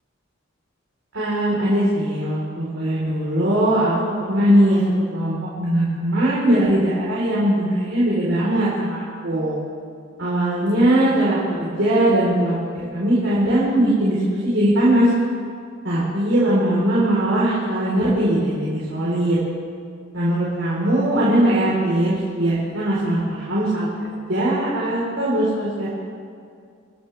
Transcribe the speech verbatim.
Mmm, ada sih, waktu kuliah dulu aku pernah nih satu kelompok dengan teman dari daerah yang budayanya beda banget sama aku. Awalnya cara kerja dan pola pikir kami kadang bikin diskusi jadi panas, tapi lama-lama malah saling ngerti dan jadi solid. Nah, menurut kamu ada nggak ya tips biar kita nggak salah paham saat kerja atau bersosial?